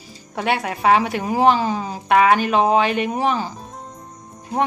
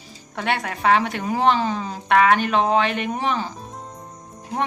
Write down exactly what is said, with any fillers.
ตอนแรกสายฟ้ามาถึงง่วงตานี่ลอยเลยง่วง